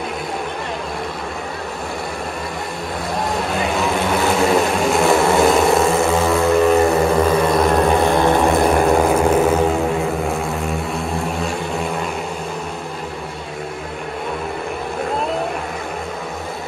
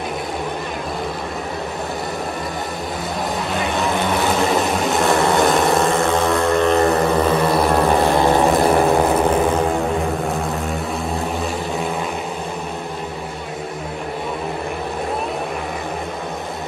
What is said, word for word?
(no speech)